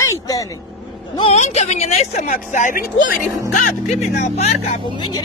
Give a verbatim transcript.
meiteni. Nu, un ka viņa nesamaksāja. Viņa ko ir kāda krimināla pārkāpuma? Viņa